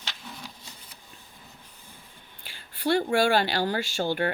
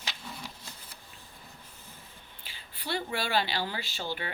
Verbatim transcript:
Flute rode on Elmer's shoulder